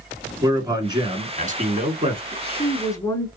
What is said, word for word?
Whereupon Jem, asking no questions, she was one